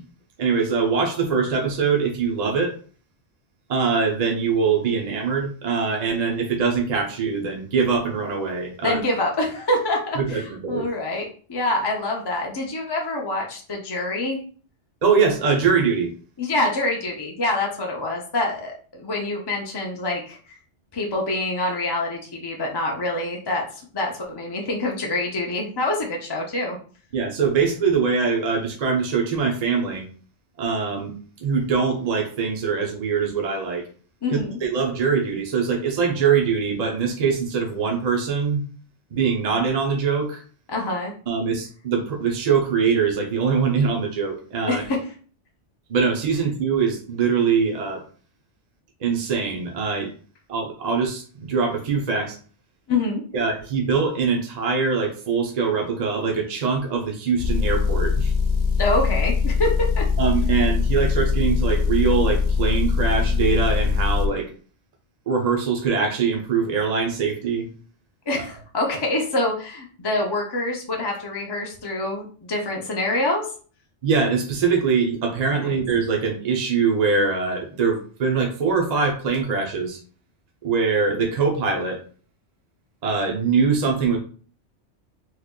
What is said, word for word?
Anyways, uh, watch the first episode. If you love it, uh, then you will be enamored. Uh, and then if it doesn't capture you, then give up and run away. Then uh, give up. All right. Yeah, I love that. Did you ever watch The Jury? Oh, yes. Uh, Jury Duty. Yeah, Jury Duty. Yeah, that's what it was. That when you mentioned, like, people being on reality T V, but not really, that's that's what made me think of Jury Duty. That was a good show, too. Yeah, so basically the way I uh, described the show to my family, um, who don't like things that are as weird as what I like, mm-hmm. they love Jury Duty. So it's like it's like Jury Duty, but in this case, instead of one person being not in on the joke, uh-huh. um, it's the the show creator is like the only one in on the joke. Uh, but no, season two is literally uh, insane. Uh, I'll I'll just drop a few facts. Mm-hmm. Uh, he built an entire like full scale replica of like a chunk of the Houston airport. Oh, okay. um, and he like starts getting to like real like plane crash data and how like rehearsals could actually improve airline safety. Okay, so the workers would have to rehearse through different scenarios? Yeah, and specifically, apparently there's like an issue where uh, there have been like four or five plane crashes where the co-pilot uh, knew something was